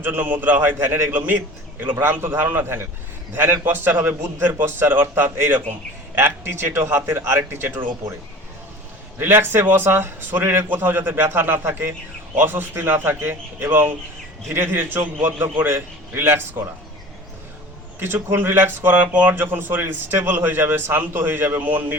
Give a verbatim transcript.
জন্য মুদ্রা হয় ধ্যানের, এগুলো মিথ, এগুলো ভ্রান্ত ধারণা ধ্যানের। ধ্যানের পশ্চার হবে বুদ্ধের পশ্চার, অর্থাৎ এইরকম একটি চেটো হাতের আরেকটি চেটোর ওপরে রিল্যাক্সে বসা, শরীরে কোথাও যাতে ব্যথা না থাকে, অস্বস্তি না থাকে এবং ধীরে ধীরে চোখ বন্ধ করে রিল্যাক্স করা। কিছুক্ষণ রিল্যাক্স করার পর যখন শরীর স্টেবল হয়ে যাবে, শান্ত হয়ে যাবে, মন